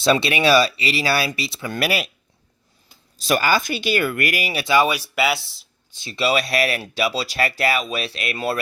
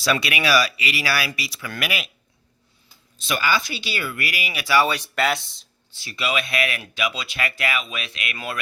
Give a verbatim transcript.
So I'm getting uh, eighty-nine beats per minute. So after you get your reading, it's always best to go ahead and double check that with a more